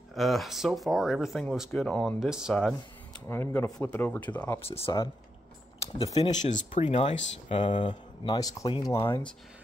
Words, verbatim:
Uh, so far, everything looks good on this side. I'm going to flip it over to the opposite side. The finish is pretty nice, uh, nice clean lines.